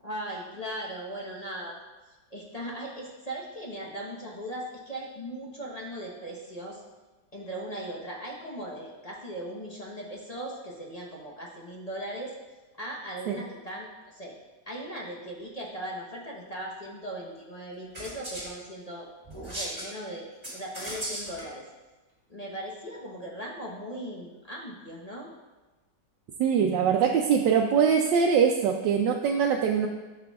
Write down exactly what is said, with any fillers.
Ay, claro, bueno, nada. Está, ¿sabes qué me da muchas dudas? Es que hay mucho rango de precios entre una y otra. Hay como de casi de un millón de pesos, que serían como casi mil dólares, a algunas sí. que están, no sé, hay una de que vi que estaba en oferta que estaba a ciento veintinueve mil pesos, que son ciento, no sé, menos de, o sea, poner de cien dólares. Me parecía como que rangos muy amplios, ¿no? Sí, la verdad que sí, pero puede ser eso, que no tenga la tecnología